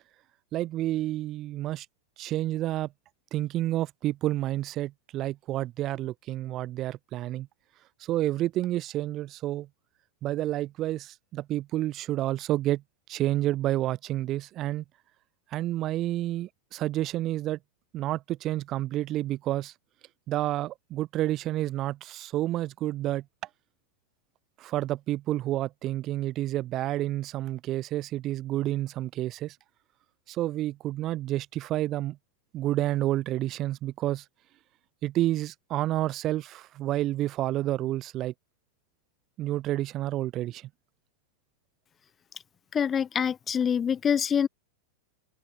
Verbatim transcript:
Like we must change the thinking of people mindset, like what they are looking, what they are planning. So everything is changed. So by the likewise, the people should also get changed by watching this. and and my suggestion is that not to change completely, because the good tradition is not so much good that for the people who are thinking it is a bad in some cases, it is good in some cases. So we could not justify the m- good and old traditions, because it is on ourselves while we follow the rules, like new tradition or old tradition. Correct, actually, because you